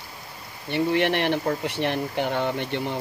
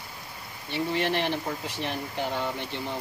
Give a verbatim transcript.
Yung luya na yan, ang purpose niyan para medyo